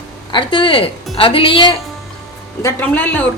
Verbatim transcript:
அடுத்தது அதுலேயே இந்த டம்ளரில் ஒரு